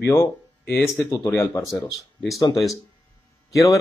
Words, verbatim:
vio este tutorial, parceros. ¿Listo? Entonces, quiero ver